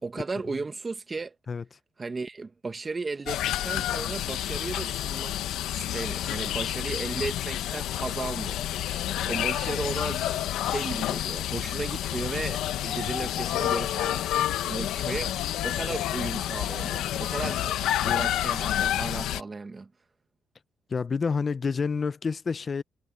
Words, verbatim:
o kadar uyumsuz ki Evet. hani başarıyı elde ettikten sonra başarıyı da sunmak istemiyor. Hani başarıyı elde etmekten haz almıyor. O başarı ona şey gibi geliyor. Hoşuna gitmiyor ve gece nefesini görüşmüyor. Yani köye o kadar uyum sağlayamıyor. O kadar uğraşmaya hala sağlayamıyor. Ya bir de hani gecenin öfkesi de şey